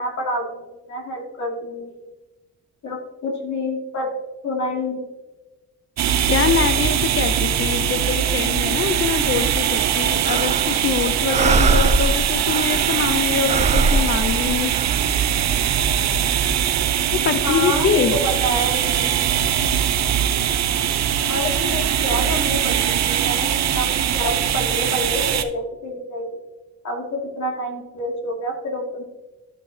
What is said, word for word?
मैं पढ़ा दूंगी, मैं हेल्प कर दूंगी, तो कुछ भी पर सुना ही नहीं। यार मैं भी ऐसे कहती थी कि फ्रेंड है ना कि मैं बोल के कहती अगर कुछ नोट्स वगैरह मिला तो तो मेरे से मांगी और कुछ मांगी नहीं पढ़ती भी थी। बताया अब उसको कितना टाइम वेस्ट हो गया फिर ओपन